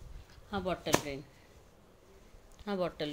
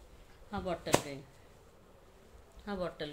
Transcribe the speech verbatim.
हाँ bottle green, हाँ bottle